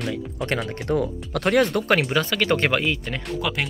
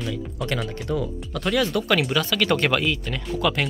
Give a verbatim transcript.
ないわけなんだけど、まあ、とりあえずどっかにぶら下げておけばいいってね、ここはペン